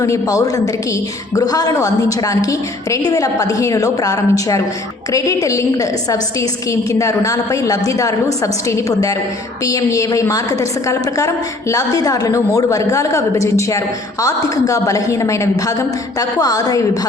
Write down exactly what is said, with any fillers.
లోని పౌరులందరికీ గృహాలను అందించడానికి రెండు వేల పదిహేనులో ప్రారంభించారు. క్రెడిట్ లింక్డ్ సబ్సిడీ స్కీమ్ కింద రుణాలపై లబ్ధిదారులు సబ్సిడీని పొందారు. పీఎంఏవై మార్గదర్శకాల ప్రకారం లబ్ధిదారులను మూడు వర్గాలుగా విభజించారు. ఆర్థికంగా బలహీనమైన విభాగం, తక్కువ ఆదాయ విభాగం